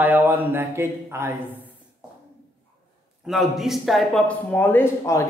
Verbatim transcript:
by our naked eyes. Now this type of smallest organ